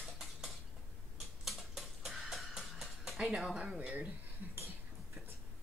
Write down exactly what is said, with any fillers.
I know, I'm weird.